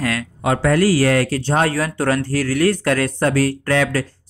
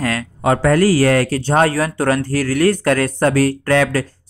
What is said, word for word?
हैं और पहली यह है कि जा युआन तुरंत ही रिलीज करे सभी ट्रैप्ड